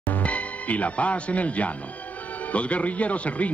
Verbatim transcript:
y la paz en el llano. Los guerrilleros se rinden.